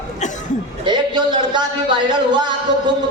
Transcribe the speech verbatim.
एक जो लड़का भी वायरल हुआ आपको खूब